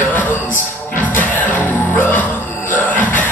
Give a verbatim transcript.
Guns, you better run.